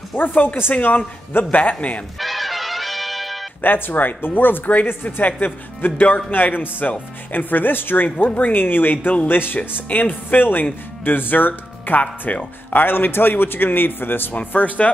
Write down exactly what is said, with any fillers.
We're focusing on the Batman. That's right, the world's greatest detective, the Dark Knight himself. And for this drink, we're bringing you a delicious and filling dessert cocktail. All right, let me tell you what you're gonna need for this one. First up,